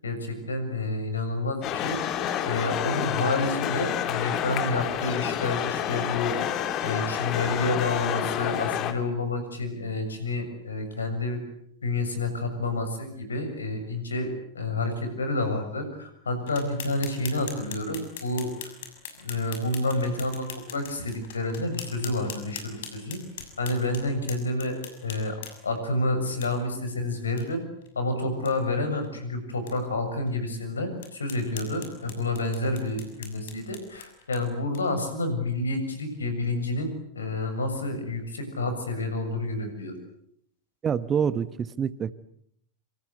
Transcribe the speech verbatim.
Gerçekten e, inanılmaz bir şey. E, maalesef Amerika'nın yaptığı işte sürekli e, Çin'in olmaması, asimile olmamak için e, Çin'i e, kendi bünyesine katmaması gibi e, ince e, hareketleri de vardı. Hatta bir tane şeyini hatırlıyorum. Bu e, bundan metanol toprak istediklerinde bir sözü vardı, meşhur bir sözü. Hani benden kendime e, atımı, silahımı isteseniz veririm ama toprağa veremem çünkü toprak halkın gibisinden söz ediyordu. Yani buna benzer bir cümlesiydi. Yani burada aslında milliyetçilik diye bilincinin e, nasıl yüksek rahat seviyede olduğunu görebiliyordu. Ya doğru, kesinlikle